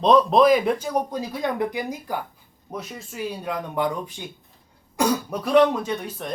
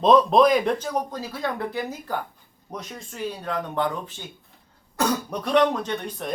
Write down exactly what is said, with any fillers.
뭐, 뭐의 몇 제곱근이 그냥 몇 개입니까? 뭐 실수인이라는 말 없이 뭐 그런 문제도 있어요.